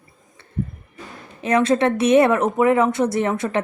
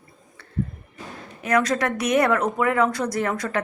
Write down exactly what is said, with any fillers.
এই অংশটা দিয়ে এবার উপরের অংশ যে অংশটা